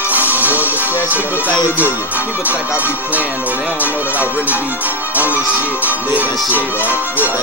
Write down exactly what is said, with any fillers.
People think, be, people think I be playing though. They don't know that I really be on this shit, live this shit, bro.